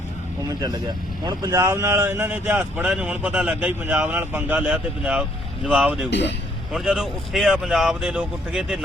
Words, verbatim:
ਉਵੇਂ ਚੱਲ ਗਿਆ। ਹੁਣ ਪੰਜਾਬ ਨਾਲ ਇਹਨਾਂ ਨੇ ਇਤਿਹਾਸ ਪੜ੍ਹਿਆ ਨਹੀਂ, ਹੁਣ ਪਤਾ ਲੱਗਾ ਵੀ ਪੰਜਾਬ ਨਾਲ ਪੰਗਾ ਲਿਆ ਤੇ ਪੰਜਾਬ ਜਵਾਬ ਦੇਊਗਾ। ਹੁਣ ਜਦੋਂ ਉੱਠੇ ਆ ਪੰਜਾਬ ਦੇ ਲੋਕ ਉੱਠ ਗਏ ਤੇ